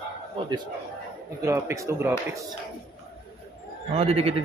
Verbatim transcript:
Oh, this one. Graphics to graphics. Mga dedicated